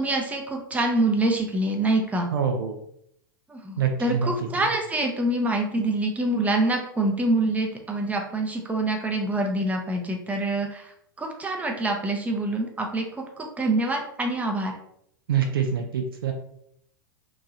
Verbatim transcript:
मी असे खूप छान मूल्य शिकले, नाही का? हो, हो. हो. तर नक्की, खूप नक्कीच. छान असे तुम्ही माहिती दिली, की मुलांना कोणती मूल्ये त म्हणजे आपण शिकवण्याकडे भर दिला पाहिजे. तर अ, खूप छान वाटलं आपल्याशी बोलून. आपले खूप खूप धन्यवाद आणि आभार. नक्कीच, नक्कीच.